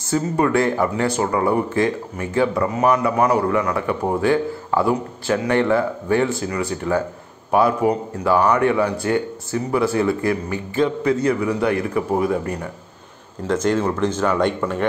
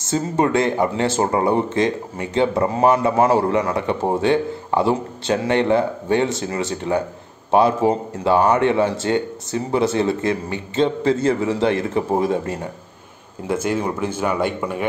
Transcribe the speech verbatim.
சிம்பு டே அப்படின்னே சொல்கிற அளவுக்கு மிக பிரம்மாண்டமான ஒரு விழா நடக்க போகுது. அதுவும் சென்னையில் வேல்ஸ் யூனிவர்சிட்டியில். பார்ப்போம் இந்த ஆடியோ லான்ச்சு சிம்பு ரசிகர்களுக்கு மிகப்பெரிய விருந்தாக இருக்க போகுது அப்படின்னு. இந்த செய்தி உங்களுக்கு பிடிச்சினா லைக் பண்ணுங்கள்.